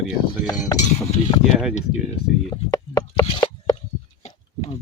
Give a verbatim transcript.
दरिया दरिया ने कब्जा किया है, जिसकी वजह से ये